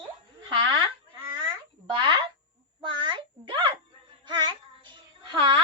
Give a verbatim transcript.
Ha. Ba. Gat. Ha.